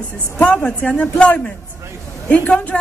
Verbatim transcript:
This is poverty and unemployment. In contrast